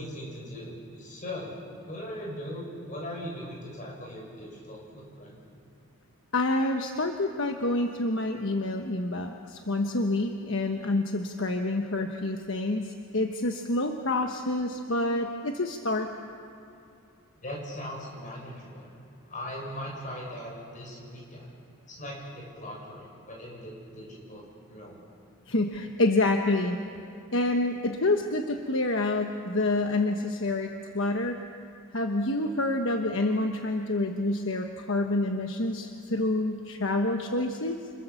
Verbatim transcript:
Easy to do. So, what are you do? What are you doing to tackle your digital footprint? I've started by going through my email inbox once a week and unsubscribing for a few things. It's a slow process, but it's a start. That sounds manageable. I might try that this weekend. It's like decluttering, but in the digital realm. Exactly. And it feels good to clear out the unnecessary clutter. Have you heard of anyone trying to reduce their carbon emissions through travel choices?